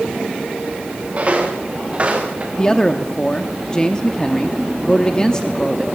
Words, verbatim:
The other of the four, James McHenry, voted against the prohibition.